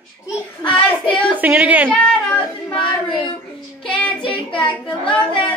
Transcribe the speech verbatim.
I still Sing it again. Shadows in my room. Can't take back the love that